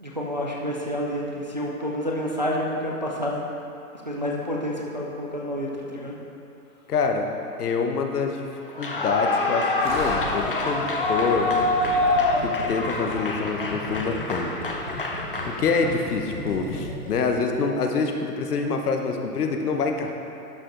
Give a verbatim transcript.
de como eu acho que vai ser a letra em si, ou pelo menos a mensagem que eu quero passar, as coisas mais importantes que eu quero colocar na letra, tá ligado? Cara, é uma das dificuldades que eu acho que não, todo cantor que tenta fazer letra mais profunda tem. Porque é difícil, tipo, né? Às vezes, não, às vezes tipo, tu precisa de uma frase mais comprida que não vai encaixar.